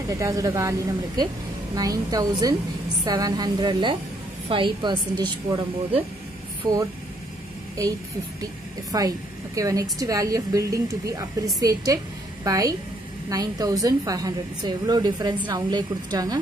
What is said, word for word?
Debtors oda value namakku nine thousand seven hundred la five percent போடும்போது four thousand eight hundred fifty-five. Okay, well, next value of building to be appreciated by nine thousand five hundred. So evlo difference na avங்களே கொடுத்துட்டாங்க.